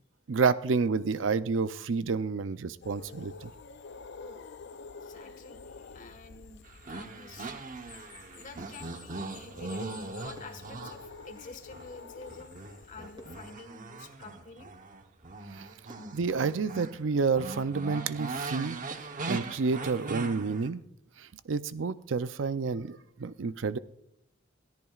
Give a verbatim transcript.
grappling with the idea of freedom and responsibility. Exactly. And yes, that can be anything. What aspects of existentialism are you finding most compelling? The idea that we are fundamentally free and create our own meaning, it's both terrifying and you know, incredible.